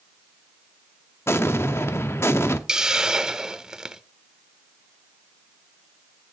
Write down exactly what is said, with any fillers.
(no speech)